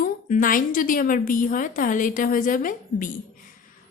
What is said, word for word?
Nine যদি আমার B হয় তাহলে এটা হয়ে যাবে বি।